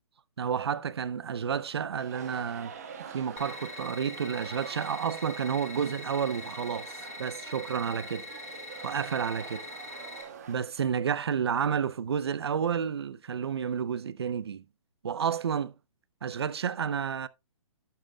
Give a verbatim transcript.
ده هو حتى كان أشغال شقة اللي أنا في مقال كنت قريته لأشغال شقة أصلًا كان هو الجزء الأول وخلاص، بس شكرًا على كده، وقفل على كده، بس النجاح اللي عمله في الجزء الأول خلّوهم يعملوا جزء تاني ليه، وأصلًا أشغال شقة أنا